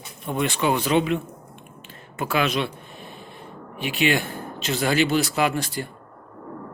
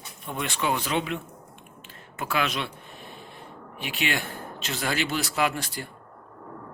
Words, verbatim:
обов'язково зроблю, покажу, які, чи взагалі були складності.